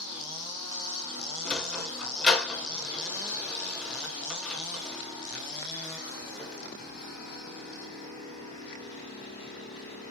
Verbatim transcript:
(no speech)